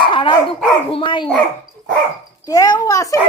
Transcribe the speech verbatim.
সারা দুপুর ঘুমাইনি, কেউ আসেনি।